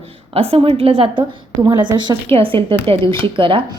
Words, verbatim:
असं म्हटलं जातं. तुम्हाला जर शक्य असेल तर त्या दिवशी करा.